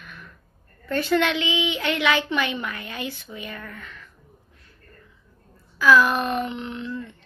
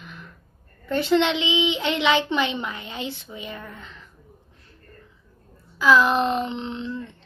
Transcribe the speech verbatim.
Personally, I like my Mai, I swear. Um,